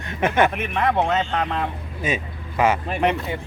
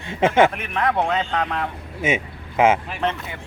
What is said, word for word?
ผลิตมาบอกว่าให้พามานี่พาไม่